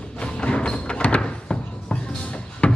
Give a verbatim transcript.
(no speech)